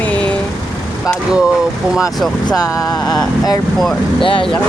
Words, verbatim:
bago pumasok sa airport. Dahil ang